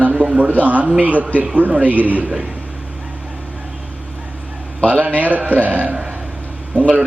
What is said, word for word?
நம்பும் பொழுது ஆன்மீகத்திற்குள் நுழைகிறீர்கள். பல நேரத்தில் உங்களுடைய